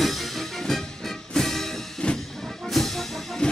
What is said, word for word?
(no speech)